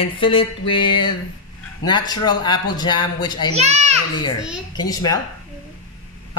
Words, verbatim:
And fill it with natural apple jam, which I yes! made earlier. Can you smell?